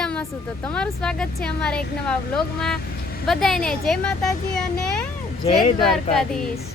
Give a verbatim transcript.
તો તમારું સ્વાગત છે અમારા એક નવા વ્લોગમાં. બધાને જય માતાજી અને જય દ્વારકાધીશ.